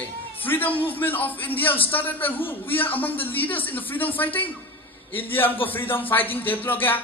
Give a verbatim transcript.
Freedom movement of India started by who? We are among the leaders in the freedom fighting. India हमको freedom fighting देख लो क्या?